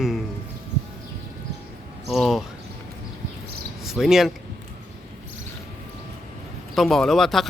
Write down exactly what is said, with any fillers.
โอ้สวยเนียนต้องบอกแล้วว่าถ้าใคร